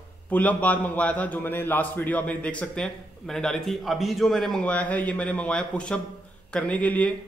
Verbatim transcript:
Pull up बार मंगवाया था, जो मैंने लास्ट वीडियो आप मेरी देख सकते हैं, मैंने डाली थी। अभी जो मैंने मंगवाया है ये मैंने मंगवाया पुशअप करने के लिए,